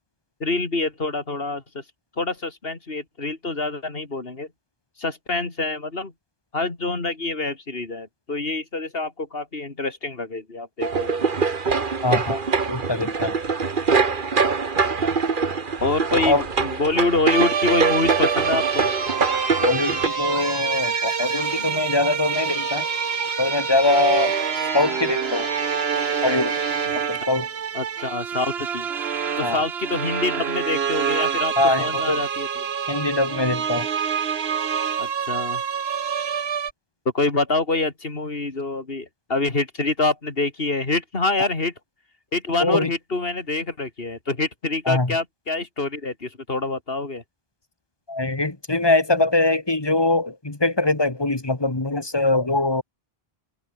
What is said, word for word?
Thrill भी है, थोड़ा थोड़ा सस, थोड़ा सस्पेंस भी है, थ्रिल तो ज्यादा नहीं बोलेंगे, सस्पेंस है, मतलब हर जोनर की ये वेब सीरीज है, तो ये इस वजह से आपको काफी इंटरेस्टिंग लगेगी, आप देखो। हाँ हाँ, दिखता दिखता है। और कोई और बॉलीवुड हॉलीवुड की कोई मूवीज पसंद है आपको? हॉलीवुड की तो हॉलीवुड की तो मैं ज़्यादा तो नहीं देखता, पर मैं ज़्यादा साउथ की देखता हूँ। हॉलीवुड मतलब साउथ। अच्छा, साउथ की, तो हाँ साउथ की तो हिंदी डब में देखते होगे या फिर आपको हाँ, समझ में आ जाती है फिर? हिंदी डब में देखता हूँ। अच्छा, तो कोई बताओ कोई अच्छी मूवी जो अभी, अभी हिट थ्री तो आपने देखी है, हिट, हाँ यार, हिट हिट वन वो और हिट टू मैंने देख रखी है, तो हिट थ्री का हाँ, क्या क्या स्टोरी रहती है उसमें, थोड़ा बताओगे? हिट थ्री में ऐसा बताया है कि जो इंस्पेक्टर रहता है पुलिस, मतलब मीन्स जो